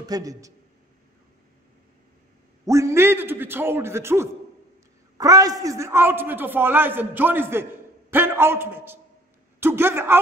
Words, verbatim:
independent. We need to be told the truth. Christ is the ultimate of our lives, and John is the penultimate. To get the